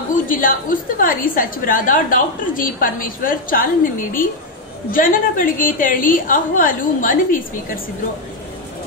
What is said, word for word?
ಜಿಲ್ಲಾ ಉಸ್ತುವಾರಿ ಸಚಿವರಾದ ಡಾಕ್ಟರ್ ಜಿ ಪರಮೇಶ್ವರ್ ಚಾಲನೆ ನೀಡಿ ಜನರ ಬಳಿಗೆ ತೆರಳಿ ಅಹವಾಲು ಮನವಿ ಸ್ವೀಕರಿಸಿದರು.